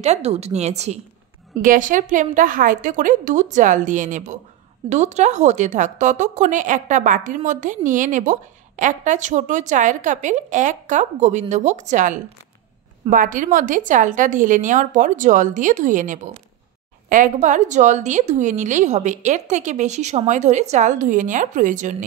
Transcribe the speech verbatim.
Litre দুধ নিয়েছি। গ্যাসের ফ্লেমটা হাইতে করে দুধ জাল দিয়ে নেব। দুধটা হতে থাক, ততক্ষণে একটা বাটির মধ্যে নিয়ে নেব একটা ছোট চায়ের কাপের এক কাপ গোবিন্দভোগ চাল। বাটির মধ্যে চালটা ঢেলে নেওয়ার পর জল দিয়ে ধুয়ে নেব। একবার জল দিয়ে ধুয়ে নিলেই হবে, এর থেকে বেশি সময় ধরে চাল ধুয়ে নেওয়ার প্রয়োজন নেই।